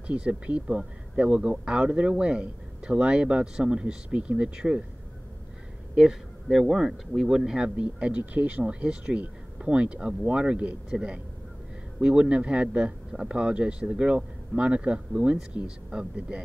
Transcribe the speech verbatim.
of people that will go out of their way to lie about someone who's speaking the truth. If there weren't, we wouldn't have the educational history point of Watergate today. We wouldn't have had the, I apologize to the girl, Monica Lewinsky's of the day.